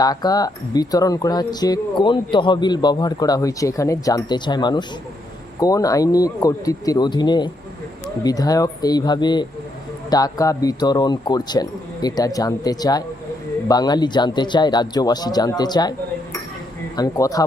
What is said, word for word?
টাকা বিতরণ করা হচ্ছে, কোন তহবিল ব্যবহার করা হয়েছে এখানে জানতে চায় মানুষ। কোন আইনি কর্তৃত্বের অধীনে বিধায়ক এইভাবে টাকা বিতরণ করছেন এটা জানতে চায়, বাঙালি জানতে চায়, রাজ্যবাসী জানতে চায়। আমি কথা